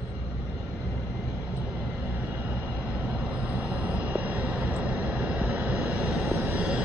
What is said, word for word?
(no speech)